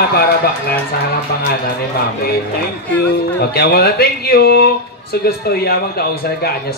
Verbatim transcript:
Para baklan sa hangang pangalan ni Mami. Thank you. Okay, well, thank you. So gusto iya magdaog sa nagaan niya